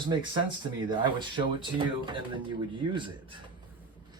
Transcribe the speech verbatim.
makes sense to me that I would show it to you and then you would use it.